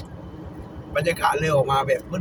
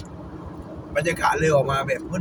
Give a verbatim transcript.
บรรยากาศเลยออกมาแบบ